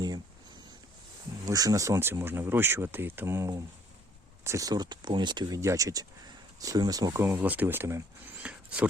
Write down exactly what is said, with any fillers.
лише на сонці можна вирощувати, і тому цей сорт повністю віддячить своїми смаковими властивостями. Сорт